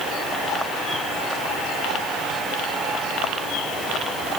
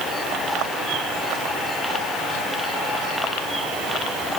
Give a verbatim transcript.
(no speech)